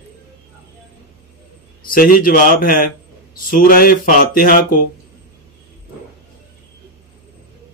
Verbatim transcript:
सही जवाब है सूरह फातिहा को।